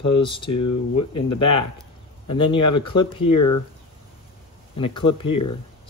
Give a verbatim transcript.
opposed to in the back. And then you have a clip here and a clip here.